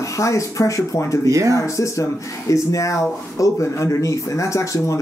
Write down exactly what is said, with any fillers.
The highest pressure point of the entire system is now open underneath, and that's actually one of the